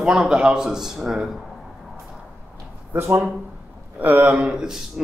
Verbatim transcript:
One of the houses, uh, this one, um, it's